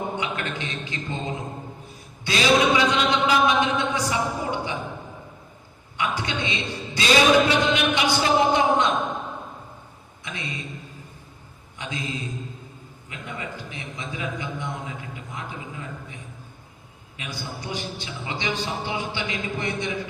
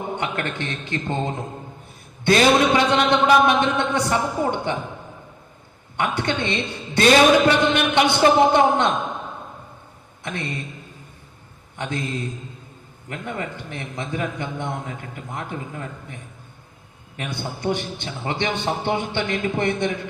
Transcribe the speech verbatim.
అక్కడికి ఎక్కిపోవును. దేవుని ప్రజలంతా కూడా మందిరం దగ్గర సమకూడతారు. అందుకని దేవుని ప్రజలు నేను కలుసుకోబోతా ఉన్నాను అని అది విన్న వెంటనే, మందిరానికి వెళ్దాం అనేటువంటి మాట విన్న వెంటనే నేను సంతోషించాను. హృదయం సంతోషంతో నిండిపోయింది.